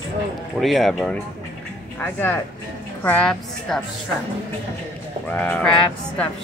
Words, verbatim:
What do you have, Bernie? I got crab stuffed shrimp. Wow. Crab stuffed